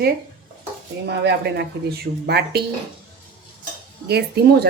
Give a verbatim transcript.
છે. એમાં હવે આપણે નાખી દઈશું બાટી. ગેસ ધીમો જ